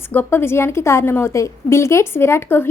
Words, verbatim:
గొప్ప విజయానికి కారణమవుతాయి. Bill gates, Virat Kohli